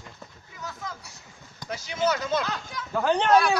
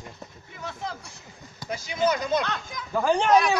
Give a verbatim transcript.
Тащи, можно, можно. Догоняй его!